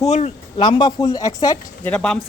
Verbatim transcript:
ফুল লম্বা ফুল এক সেট, যেটা বাম